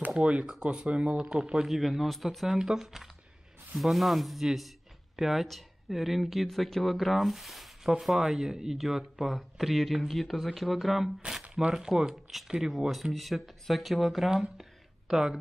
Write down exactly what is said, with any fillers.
сухое кокосовое молоко по девяносто центов. Банан здесь пять рингит за килограмм. Папайя идет по три рингита за килограмм. Морковь четыре восемьдесят за килограмм. Так,